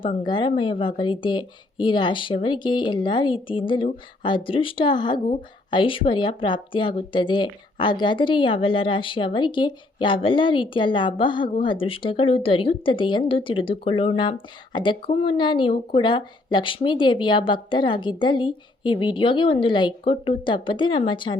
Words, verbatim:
ಬಂಗಾರಮಯವಾಗಲಿದೆ. ಈ ರಾಶಿಯವರಿಗೆ ಎಲ್ಲ ರೀತಿಯಿಂದಲೂ ಅದೃಷ್ಟ ಹಾಗೂ ಐಶ್ವರ್ಯ ಪ್ರಾಪ್ತಿಯಾಗುತ್ತದೆ. ಹಾಗಾದರೆ ಯಾವೆಲ್ಲ ರಾಶಿಯವರಿಗೆ ಯಾವೆಲ್ಲ ರೀತಿಯ ಲಾಭ ಹಾಗೂ ಅದೃಷ್ಟಗಳು ದೊರೆಯುತ್ತದೆ ಎಂದು ತಿಳಿದುಕೊಳ್ಳೋಣ. ಅದಕ್ಕೂ ಮುನ್ನ ನೀವು ಕೂಡ ಲಕ್ಷ್ಮೀ ದೇವಿಯ ಭಕ್ತರಾಗಿದ್ದಲ್ಲಿ ಈ ವಿಡಿಯೋಗೆ ಒಂದು ಲೈಕ್ ಕೊಟ್ಟು ತಪ್ಪದೆ ನಮ್ಮ ಚಾನಲ್